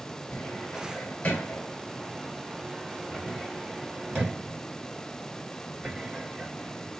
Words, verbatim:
(no speech)